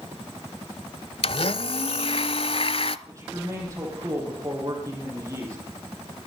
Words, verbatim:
Which remain till cool before working in the yeast.